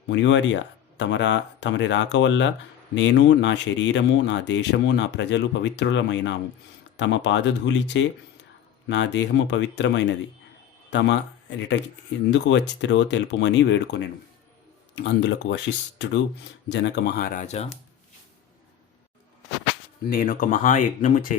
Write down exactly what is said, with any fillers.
మునివర్య, తమరా తమరి రాక వల్ల నేను, నా శరీరము, నా దేశము, నా ప్రజలు పవిత్రులమైనాము. తమ పాదధూళిచే నా దేహము పవిత్రమైనది. తమ రిటకి ఎందుకు వచ్చితిరో తెలుపుమని వేడుకొనెను. అందులకు వశిష్ఠుడు, జనక మహారాజా, నేనొక మహాయజ్ఞము చే